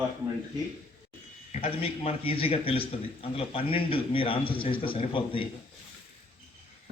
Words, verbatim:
డాక్యుమెంట్కి అది మీకు మనకి ఈజీగా తెలుస్తుంది. అందులో పన్నెండు మీరు ఆన్సర్ చేస్తే సరిపోద్ది.